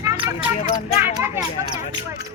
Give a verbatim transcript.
video banda